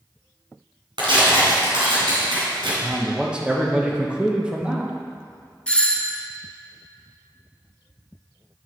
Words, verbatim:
And what's everybody concluding from that?